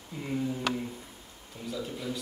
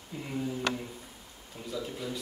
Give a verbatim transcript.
Hum, vamos aqui para a gente